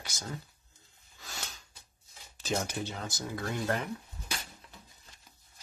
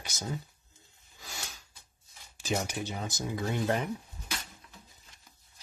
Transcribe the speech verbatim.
Jackson, Deontay Johnson, Green Bay.